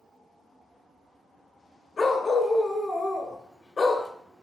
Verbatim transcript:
(no speech)